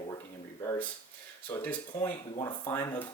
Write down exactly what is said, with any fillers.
working in reverse. So at this point, we want to find the